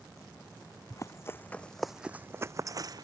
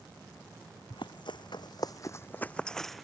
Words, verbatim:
(no speech)